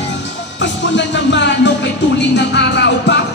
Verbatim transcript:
Pasko na naman, okay, tuloy ng araw pa.